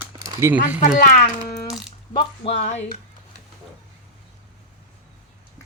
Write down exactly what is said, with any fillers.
ดินมันฝรั่งบล็อกไว้